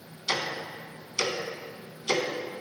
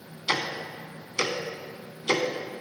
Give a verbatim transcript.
(no speech)